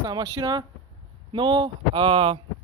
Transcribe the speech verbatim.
Krásná mašina. No a